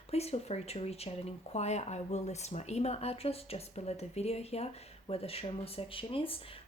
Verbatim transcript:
please feel free to reach out and inquire. I will list my email address just below the video here where the show more section is.